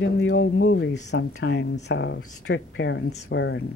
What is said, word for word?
In the old movies sometimes how strict parents were and